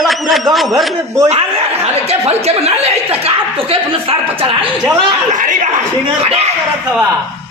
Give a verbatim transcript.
पूरा गांव भर में बोल अरे अरे के फल के बना ले तक आप तो के अपने सर पर चढ़ा चला हरी बाबा सिंगर करा था